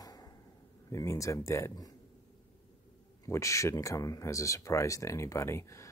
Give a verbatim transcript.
it means I'm dead, which shouldn't come as a surprise to anybody.